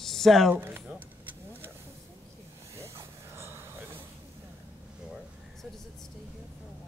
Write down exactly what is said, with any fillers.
So, so does it stay here for a while?